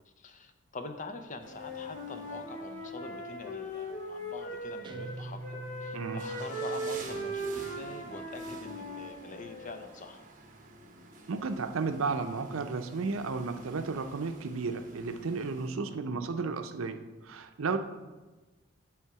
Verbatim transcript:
طب أنت عارف يعني ساعات حتى المواقع والمصادر بتنقل عن بعض كده من غير تحقق، إمم. أختار بقى مصدر موثوق إزاي وأتأكد إن اللي بلاقيه فعلا صح؟ ممكن تعتمد بقى على المواقع الرسمية أو المكتبات الرقمية الكبيرة اللي بتنقل النصوص من المصادر الأصلية. لو